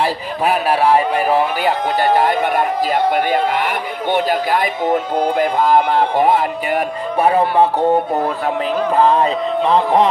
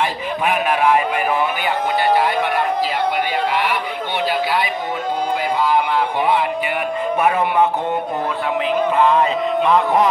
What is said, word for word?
พระนารายณ์ไปร้องเรียกกูจะใช้พระรำเกียรติไปเรียกหากูจะใช้ปูนปูไปพามาขออัญเชิญบรมครูปู่สมิงพรายมาขอ